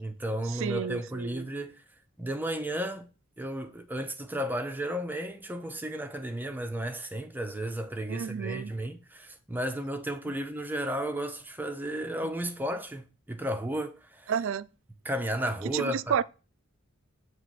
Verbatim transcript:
Então, no meu Sim, tempo sim. livre, de manhã, eu, antes do trabalho, geralmente eu consigo ir na academia, mas não é sempre, às vezes a preguiça ganha de Uhum. mim. Mas no meu tempo livre, no geral, eu gosto de fazer algum esporte, ir pra rua, Aham. caminhar na Que tipo de rua. esporte?